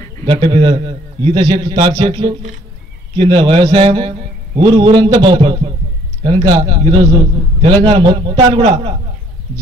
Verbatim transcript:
గట్ట మీద ఈత చెట్లు తాటి చెట్లు కింద వ్యవసాయం ఊరు ఊరంతా బాగుపడుతుంది కనుక ఈరోజు తెలంగాణ మొత్తాన్ని కూడా